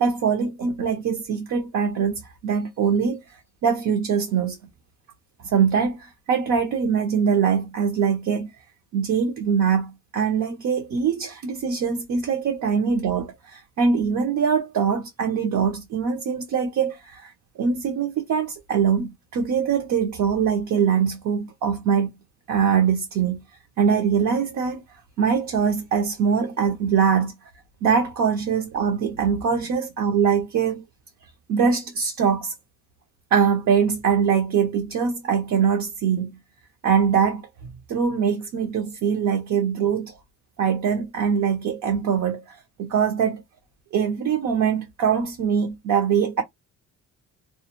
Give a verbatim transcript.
by falling in like a secret patterns that only the future knows. Sometimes I try to imagine the life as like a giant map and like a each decisions is like a tiny dot and even their thoughts and the dots even seems like a insignificance alone. Together they draw like a landscape of my uh, destiny. And I realize that my choice as small as large, that conscious or the unconscious are like a brushed strokes uh, paints and like a pictures I cannot see, and that through makes me to feel like a brute fighter and like a empowered because that every moment counts me the way